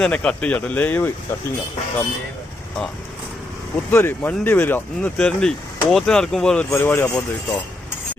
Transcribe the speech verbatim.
തന്നെ കട്ട് ചെയ്യാട്ടോ, live cutting. ആ പുത്തൂര് മണ്ടി വരിക ഇന്ന് തെരണ്ടി പോത്തിന് നടക്കുമ്പോൾ ഒരു പരിപാടി അപ്പുറത്ത് കേട്ടോ.